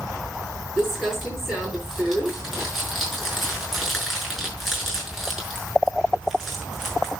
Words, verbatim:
Disgusting sound of food.